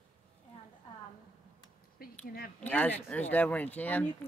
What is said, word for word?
And, um, but you can have, that's, that's definitely ten.